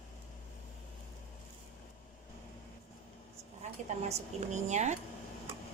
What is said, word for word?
Sekarang kita masukin minyak.